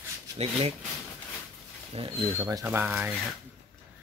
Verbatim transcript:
เล็กๆนะอยู่สบายๆครับ